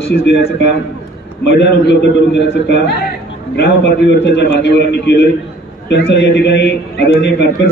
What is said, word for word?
बक्षीस देण्याचं काम, मैदान उपलब्ध करून देण्याचं काम ग्राम पातळीवरच्या ज्या मान्यवरांनी केलंय त्यांचा या ठिकाणी आदरणीय काटकर